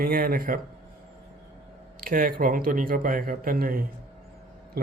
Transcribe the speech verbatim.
ง่ายๆนะครับแค่คล้องตัวนี้เข้าไปครับด้านใน